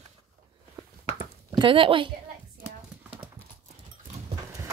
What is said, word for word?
Go that way.